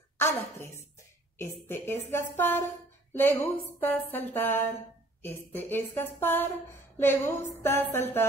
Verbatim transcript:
A las tres. Este es Gaspar, le gusta saltar. Este es Gaspar, le gusta saltar.